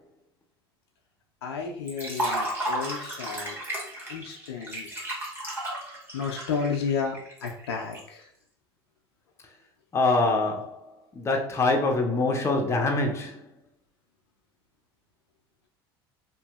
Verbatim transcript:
I hear an old song, instant nostalgia attack. Uh, that type of emotional damage.